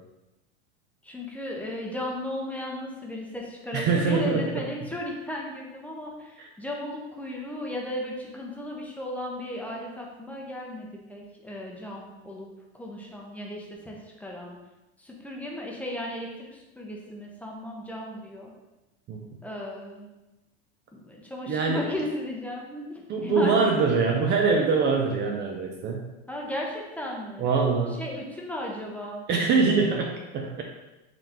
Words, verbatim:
Çünkü e, canlı olmayan nasıl biri ses çıkarabilir diye dedim elektronikten girdim ama cam olup kuyruğu ya da böyle çıkıntılı bir şey olan bir alet aklıma gelmedi pek. E, cam olup konuşan ya da işte ses çıkaran. Süpürge mi? Şey yani elektrik süpürgesi mi? Sanmam cam diyor. E, çamaşır Yani makinesi diyeceğim. bu, bu Yani vardır ya. Bu her evde vardır ya neredeyse. ha, gerçekten mi? Vallahi. Şey ütü mü acaba?